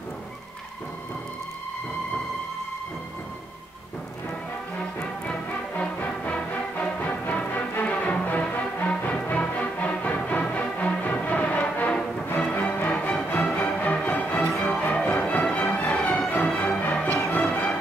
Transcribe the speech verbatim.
(no speech)